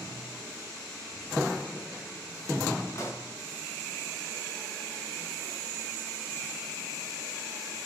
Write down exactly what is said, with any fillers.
(no speech)